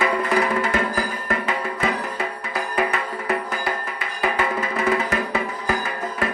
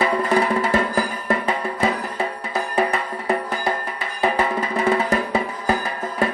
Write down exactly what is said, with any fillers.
(no speech)